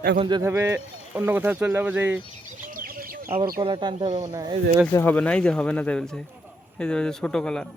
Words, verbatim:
এখন যেতে হবে অন্য কোথাও চলে যাবো, যে আবার কলা টানতে হবে মনে হয়। এই যে বলছে হবে না, এই যে হবে না, তাই বলছে। এই যে বলছে ছোটো কলা।